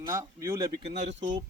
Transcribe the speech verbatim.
view ലഭിക്കുന്ന ഒരു super